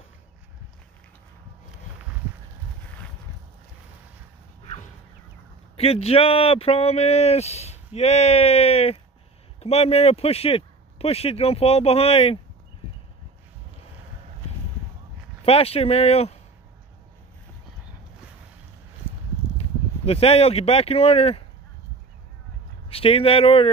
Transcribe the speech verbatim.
Good job, Promise. Yay. Come on, Mario, push it. Push it, don't fall behind. Faster, Mario. Nathaniel, get back in order. Stay in that order.